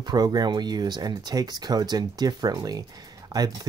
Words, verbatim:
program we use, and it takes codes in differently. I think